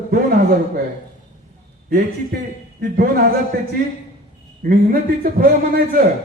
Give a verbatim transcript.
दोन हजार रुपये आहे. याची ते ही दोन हजार त्याची मेहनतीचं फळ म्हणायचं.